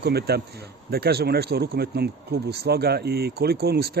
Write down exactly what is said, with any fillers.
rukometa, da kažemo nešto o rukometnom klubu Sloga i koliko on uspeva